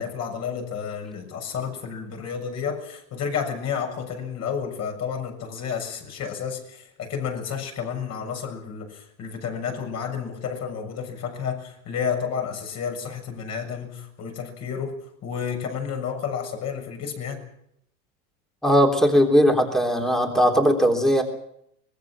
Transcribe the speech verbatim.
الالياف العضليه اللي ت- اللي اتاثرت في ال- بالرياضه دي، وترجع تبنيها اقوى تاني من الاول. فطبعا التغذيه أساس شيء اساسي. اكيد ما ننساش كمان عناصر ال- الفيتامينات والمعادن المختلفه الموجوده في الفاكهه، اللي هي طبعا اساسيه لصحه البني ادم ولتفكيره، وكمان للياقه العصبيه اللي في الجسم يعني. اه بشكل كبير، حتى انا أعتبر التغذية